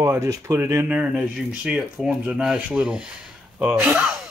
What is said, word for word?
I just put it in there, and as you can see, it forms a nice little uh,